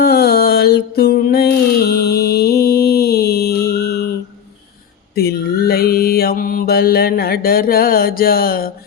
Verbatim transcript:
துணை தில்லை அம்பல நடராஜா